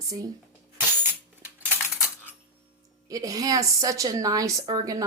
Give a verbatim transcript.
See? It has such a nice ergonomic